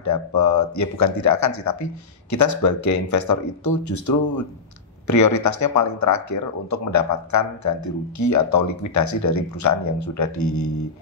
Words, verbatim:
dapat, ya bukan tidak akan sih, tapi kita sebagai investor itu justru prioritasnya paling terakhir untuk mendapatkan ganti rugi atau likuidasi dari perusahaan yang sudah di